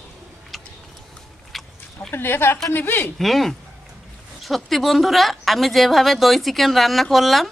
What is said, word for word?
হুম সত্যি বন্ধুরা, আমি যেভাবে দই চিকেন রান্না করলাম